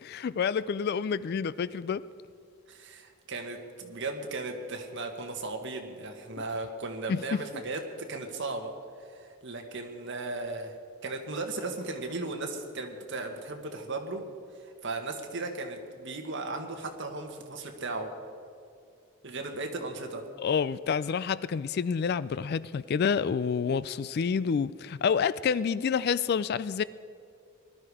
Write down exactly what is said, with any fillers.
واحنا كلنا قمنا جرينا، فاكر ده؟ كانت بجد، كانت احنا كنا صعبين يعني، احنا كنا بنعمل حاجات كانت صعبة. لكن آه، كانت مدرس الرسم كان جميل، والناس كانت بت- بتحب تحضر له. فناس كتيرة كانت بيجوا عنده حتى لو هم في الفصل بتاعه، غير بقية الأنشطة. اه، بتاع زراعة حتى كان بيسيبنا نلعب براحتنا كده ومبسوطين، واوقات كان بيدينا حصة مش عارف ازاي.